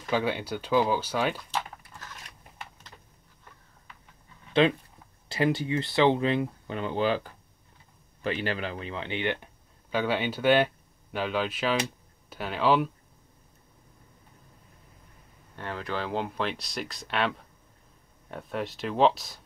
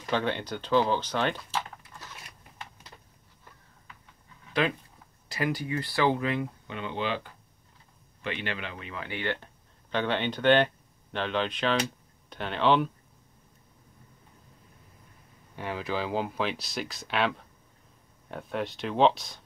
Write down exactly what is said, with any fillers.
plug that into the twelve volt side. Don't tend to use soldering when I'm at work, but you never know when you might need it. Plug that into there, no load shown, turn it on, and we're drawing one point six amp at thirty-two watts.